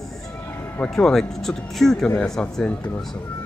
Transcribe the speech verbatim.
まあ、今日はねちょっと急遽ね撮影に来ましたので。